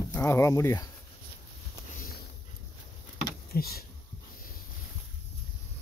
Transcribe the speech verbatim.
Ah, voilà, mourir. Isso.